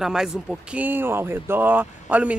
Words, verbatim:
mais um pouquinho ao redor. Olha o menino.